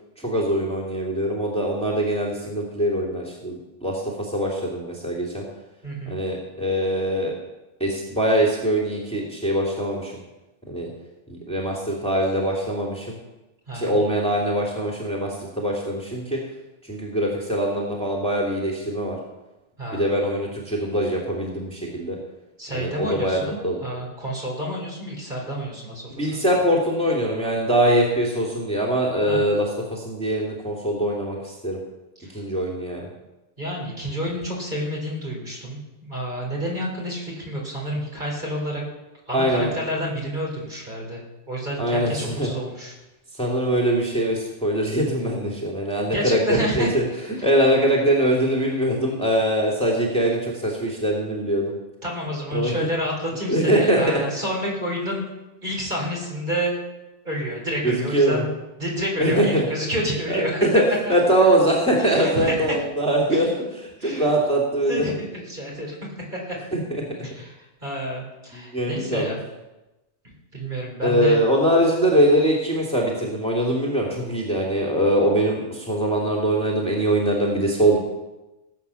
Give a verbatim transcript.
Çok az oyun oynayabiliyorum. O da onlar da genelde single player oyunlar işte. Last of Us'a başladım mesela geçen. Hı hı. Hani eee eski, bayağı eski oyun, iyi ki şeye başlamamışım. Hani remaster tarihinde başlamamışım. Şey Aynen. olmayan haline başlamamışım. Remastered'da başlamışım ki çünkü grafiksel anlamda falan bayağı bir iyileştirme var. Bir de Ha. ben oyunu Türkçe dublaj yapabildim bir şekilde. Hani Şeyde mi o da bayağı oynuyorsun? mutlu oldum. Aa, konsolda mı oynuyorsun, bilgisayarda mı oynuyorsun Last of Us'ı? Bilgisayar portunda oynuyorum yani daha iyi F P S olsun diye ama e, Ha. Last of Us'ın diğerini konsolda oynamak isterim. İkinci oyunu yani. Yani ikinci oyunu çok sevilmediğini duymuştum. Aa, nedeni hakkında hiç fikrim yok. Sanırım hikayesel olarak ana Aynen. karakterlerden birini öldürmüşlerdi. O yüzden Aynen. herkes çok mutsuz olmuş. Sanırım öyle bir şey ve spoiler yedim ben de şu an. Hani ana Gerçekten. karakterin şeydi. Evet, ana karakterin öldüğünü bilmiyordum. Ee, sadece hikayenin çok saçma işlendiğini biliyordum. Tamam, o zaman Ama şöyle rahatlatayım seni. Ee, sonraki oyunun ilk sahnesinde ölüyor. Direkt ölüyor. O gözüküyor yüzden mu? di- direkt ölüyor değil. Gözüküyor değil, ölüyor. Ha, tamam o zaman. O zaman tamam. Daha çok rahatlattı beni. Rica ederim. Ee, Yani neyse tamam. ya. Bilmiyorum ben Ee, de. onun haricinde Ray'leri iki mesela bitirdim. Oynadım bilmiyorum. Çok iyiydi yani. Ee, o benim son zamanlarda oynadığım en iyi oyunlardan birisi oldu.